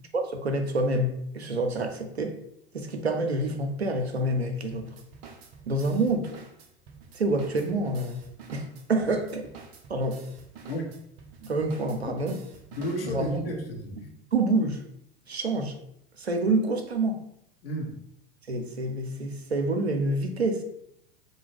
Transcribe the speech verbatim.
Je crois que se connaître soi-même et se sentir accepté, c'est ce qui permet de vivre en paix avec soi-même et avec les autres. Dans un monde, tu sais, où actuellement... Euh... Pardon. Oui. Comme une fois, pardon. Le changement, tout bouge, change, ça évolue constamment. Mm. C'est, c'est, mais c'est, ça évolue à une vitesse.